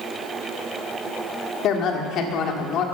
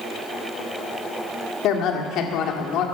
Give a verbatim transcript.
Their mother had brought up a